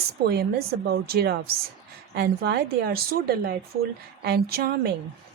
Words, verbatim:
This poem is about giraffes and why they are so delightful and charming.